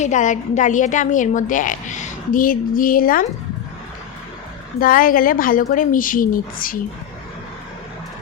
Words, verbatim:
এই ডালিয়াটা আমি এর মধ্যে দিয়ে দিয়ে এলাম, দেওয়া গেলে ভালো করে মিশিয়ে নিচ্ছি।